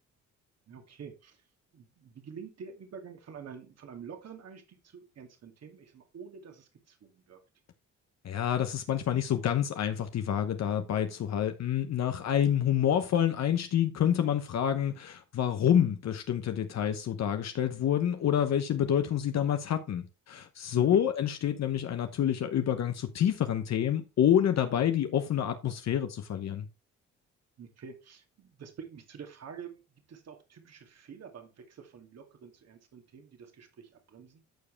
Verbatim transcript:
Okay. Wie gelingt der Übergang von einer von einem lockeren Einstieg zu ernsteren Themen, ich sage mal, ohne dass es gezwungen wirkt? Ja, das ist manchmal nicht so ganz einfach, die Waage dabei zu halten. Nach einem humorvollen Einstieg könnte man fragen, warum bestimmte Details so dargestellt wurden oder welche Bedeutung sie damals hatten. Mhm. So entsteht nämlich ein natürlicher Übergang zu tieferen Themen, ohne dabei die offene Atmosphäre zu verlieren. Okay. Das bringt mich zu der Frage, gibt es da auch typische Fehler beim Wechsel von lockeren zu ernsteren Themen, die das Gespräch abbremsen?